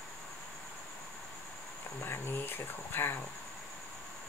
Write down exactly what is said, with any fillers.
ประมาณนี้คือคร่าวๆ